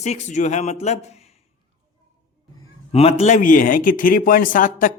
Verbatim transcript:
six जो है मतलब मतलब ये है कि थ्री पॉइंट सात तक